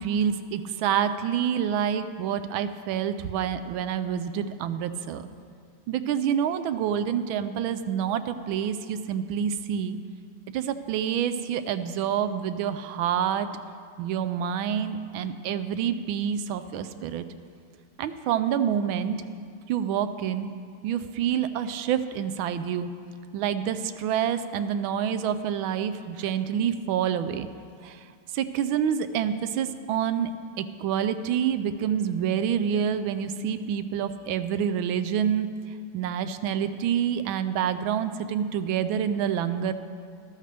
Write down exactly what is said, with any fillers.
feels exactly like what I felt when, when I visited Amritsar. Because you know, the Golden Temple is not a place you simply see, it is a place you absorb with your heart, your mind, and every piece of your spirit. And from the moment you walk in, you feel a shift inside you, like the stress and the noise of your life gently fall away. Sikhism's emphasis on equality becomes very real when you see people of every religion, nationality, and background sitting together in the langar.